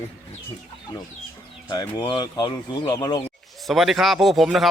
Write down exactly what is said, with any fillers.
ถ่ายมัวเขาลงสูงเรามาลงสวัสดีครับพวกผมนะครับ